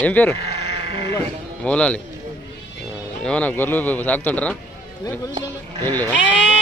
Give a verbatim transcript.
ఏం పేరు? మూలాలి. ఏమన్నా గొర్రెలు సాగుతుంటారా? ఏం లేవా?